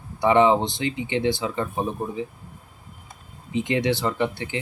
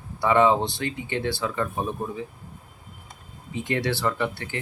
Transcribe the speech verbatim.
তারা অবশ্যই পিকে দে সরকার ফলো করবে। পিকে দে সরকার থেকে